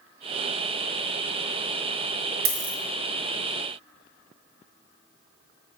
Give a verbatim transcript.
(no speech)